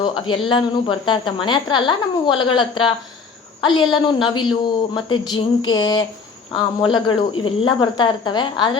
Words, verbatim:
ಅವೆಲ್ಲನೂ ಬರ್ತಾ ಇರ್ತವೆ. ಮನೆ ಹತ್ರ ಅಲ್ಲ, ನಮ್ಮ ಹೊಲಗಳ ಹತ್ರ ಅಲ್ಲಿ ಎಲ್ಲನೂ ನವಿಲು ಮತ್ತು ಜಿಂಕೆ, ಮೊಲಗಳು ಇವೆಲ್ಲ ಬರ್ತಾ ಇರ್ತವೆ. ಆದರೆ